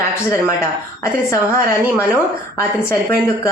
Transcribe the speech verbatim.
రాక్షసుడు అనమాట. అతని సంహారాన్ని మనం అతని చనిపోయేందుకు